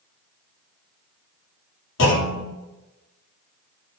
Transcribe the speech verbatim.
(no speech)